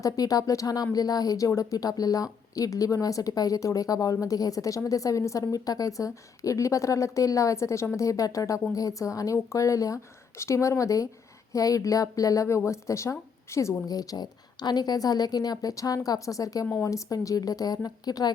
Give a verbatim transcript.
आता पीठ आपलं छान आंबलेलं आहे. जेवढं पीठ आपल्याला इडली बनवायसाठी पाहिजे तेवढं एका बाउलमध्ये घ्यायचं. त्याच्यामध्ये चवीनुसार मीठ टाकायचं. इडली पात्राला तेल लावायचं. त्याच्यामध्ये हे बॅटर टाकून घ्यायचं आणि उकळलेल्या स्टीमरमध्ये ह्या इडल्या आपल्याला व्यवस्थित अशा शिजवून घ्यायच्या आहेत. आणि काय झालं की नाही आपल्या छान कापसासारख्या मऊ आणि स्पंजी इडल्या तयार. नक्की ट्राय